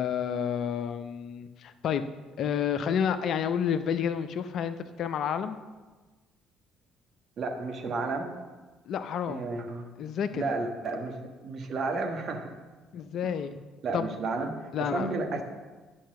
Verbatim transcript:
أم، طيب، أه، خلينا يعني اقول اللي في بالي كده ونشوف هل انت بتتكلم على العالم. لا مش العلم. لا حرام. آه، ازاي كده؟ لا لا مش مش العلم. ازاي؟ لا مش طب العلم، لا بس انا انا ممكن أس...